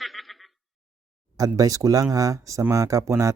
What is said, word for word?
Advice ko lang ha sa mga kapwa natin